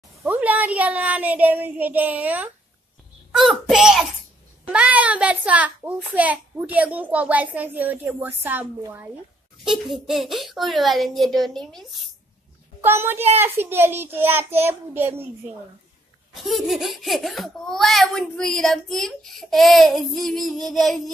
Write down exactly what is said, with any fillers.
Hoe belangrijk is het aan deze video? Een pet! Maar een bed sa, hoe ver, hoe te gaan qua wel zijn ze te bossa mooi. Hoe le valen je doen nimis? Comment est la fidélité à terre pour deux mille vingt? Ouais, vous ne pouvez pas dire, eh, si vous